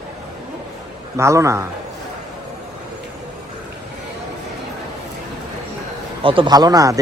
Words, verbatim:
ভালো না, অত ভালো না।